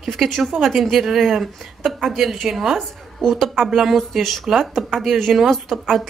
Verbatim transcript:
كيف كتشوفوا غادي ندير طبقه ديال الجينواز وطبقه بلا موس ديال الشوكولات، طبقه ديال الجينواز وطبقه